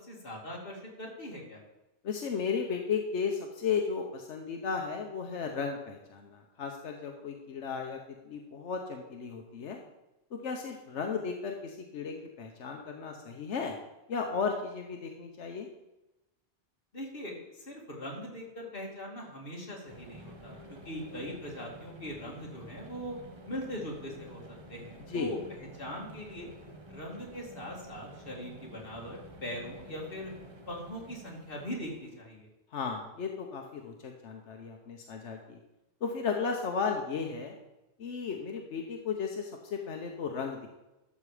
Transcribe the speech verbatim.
सबसे ज़्यादा आकर्षित करती है क्या? वैसे मेरी बेटी के सबसे जो पसंदीदा है वो है रंग पहचानना, खासकर जब कोई कीड़ा या तितली बहुत चमकीली होती है। तो क्या सिर्फ रंग देखकर किसी कीड़े की पहचान करना सही है या और चीज़ें भी देखनी चाहिए? देखिए, सिर्फ रंग देखकर पहचानना हमेशा सही नहीं होता, क्योंकि कई प्रजातियों के रंग जो हैं वो मिलते-जुलते से हो सकते हैं। जी। तो पहचान के लिए रंग के साथ-साथ शरीर की बनावट, पैरों या फिर पंखों की संख्या भी देखनी चाहिए। हाँ, ये तो काफ़ी रोचक जानकारी आपने साझा की। तो फिर अगला सवाल ये है कि मेरी बेटी को जैसे सबसे पहले तो रंग दिखे,